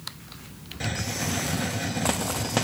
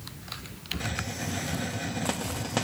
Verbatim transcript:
(no speech)